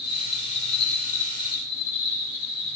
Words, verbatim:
(no speech)